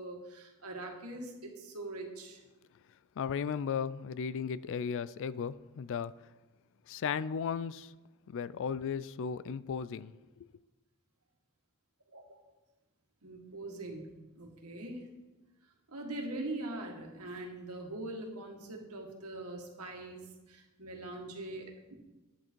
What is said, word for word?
Arrakis, it's so rich. I remember reading it years ago. The sandworms were always so imposing. Imposing. Okay. Uh, they really are. And the whole concept of the spice melange